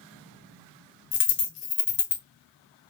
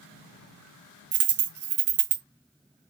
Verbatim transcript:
(no speech)